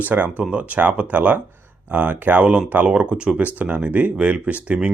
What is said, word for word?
సరే ఎంత ఉందో చేప తల కేవలం తల వరకు చూపిస్తున్నాను. ఇది వేల్ ఫిష్, తిమింగలం